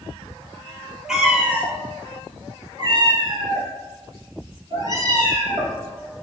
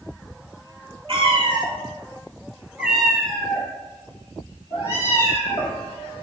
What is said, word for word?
(no speech)